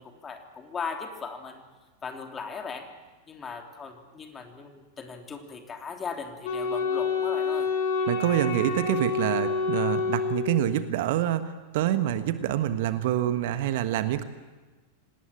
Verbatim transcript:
cũng phải cũng qua giúp vợ mình và ngược lại á bạn. Nhưng mà thôi, nhưng mà nhưng tình hình chung thì cả gia đình thì đều bận rộn á bạn ơi. Bạn có bao giờ nghĩ tới cái việc là, ờ, đặt những cái người giúp đỡ, ơ, tới mà giúp đỡ mình làm vườn nè, hay là làm những